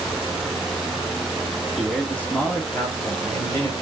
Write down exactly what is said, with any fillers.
Here, the smaller capsule contains